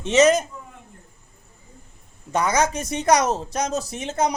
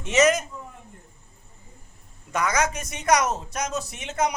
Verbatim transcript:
ये धागा किसी का हो, चाहे वो सील का